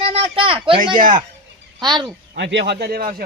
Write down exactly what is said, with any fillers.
ના કા કોઈ હારું આ બે હોતા લેવા આવશે